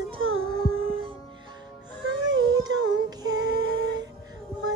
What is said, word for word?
I don't care.